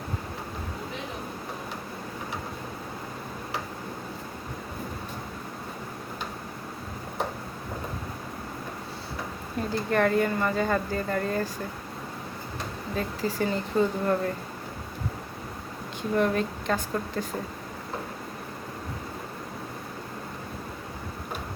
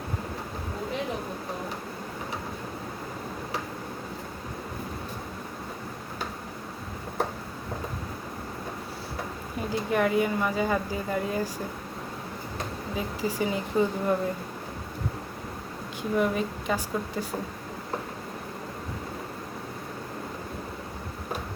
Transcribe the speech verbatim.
এদিকে আরিয়ান মাঝে হাত দিয়ে দাঁড়িয়ে আছে, দেখতেছে নিখুঁত ভাবে কিভাবে কাজ করতেছে।